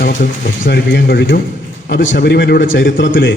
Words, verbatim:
നമുക്ക് സംസാരിപ്പിക്കാൻ കഴിഞ്ഞു. അത് ശബരിമലയുടെ ചരിത്രത്തിലെ